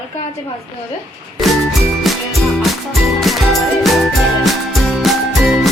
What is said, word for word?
হালকা আঁচে ভাজতে হবে।